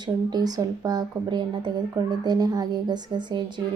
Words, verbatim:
ಶುಂಠಿ, ಸ್ವಲ್ಪ ಕೊಬ್ಬರಿಯನ್ನು ತೆಗೆದುಕೊಂಡಿದ್ದೇನೆ. ಹಾಗೆ ಗಸಗಸೆ, ಜೀರಿಗೆ